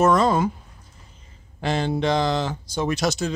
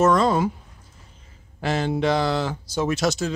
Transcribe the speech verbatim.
on, and uh, so we tested